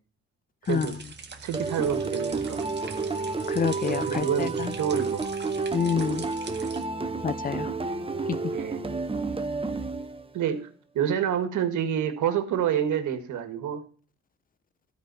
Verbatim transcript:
그래도 책이 살면 되니까. 그러게요. 갈 데가. 필요해요. 음, 맞아요. 근데 요새는 아무튼 저기 고속도로가 연결돼 있어가지고